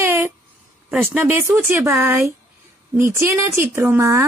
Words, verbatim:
પ્રશ્ન બે શું છે ભાઈ? નીચેના ચિત્રોમાં